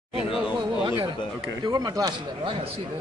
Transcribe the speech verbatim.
Whoa, whoa, whoa, whoa, I got it. Okay. Dude, where are my glasses at? I gotta see this.